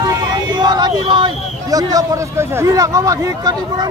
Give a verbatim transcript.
লাগিব কিয় কিয় প্ৰটেষ্ট কৰিছে?